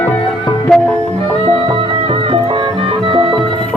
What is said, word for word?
(no speech)